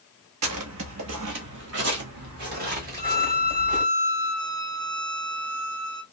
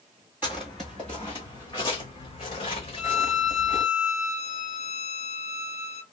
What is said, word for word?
(no speech)